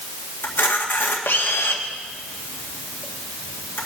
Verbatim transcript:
(no speech)